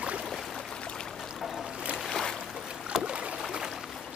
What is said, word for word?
(no speech)